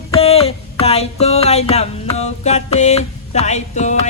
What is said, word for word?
তাই তো আইলাম নৌকাতে, তাই তো